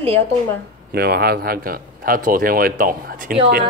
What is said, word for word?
里要动吗？没有，他他刚他昨天会动，今天